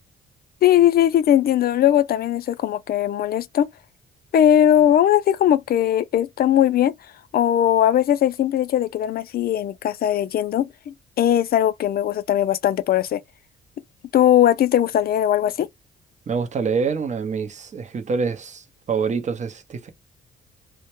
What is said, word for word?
Sí, sí, sí, sí, te entiendo. Luego también eso es como que molesto, pero aún así como que está muy bien. O a veces el simple hecho de quedarme así en mi casa leyendo es algo que me gusta también bastante por hacer. ¿Tú a ti te gusta leer o algo así? Me gusta leer, uno de mis escritores favoritos es Stephen.